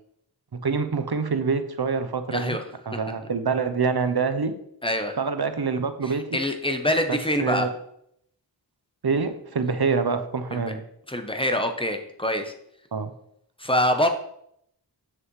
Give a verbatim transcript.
مقيم مقيم في البيت شوية الفترة دي، أيوه. آآ في البلد يعني عند أهلي، أيوه. فأغلب الأكل اللي باكله بيتي، ال البلد دي بس فين بقى؟ إيه؟ في البحيرة بقى في كوم في الب حمام. في البحيرة، أوكي، كويس. آه. فبط